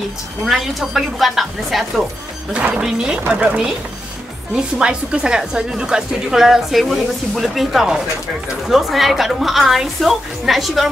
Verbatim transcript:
Mula YouTube bagi bukan tak nasihat tu. Masa kita beli ni, wardrobe ni. Ni semua I suka sangat. So, duduk kat studio kalau sewa sampai seribu lebih tau. So, sebenarnya ada kat rumah I. So, nak shoot kat rumah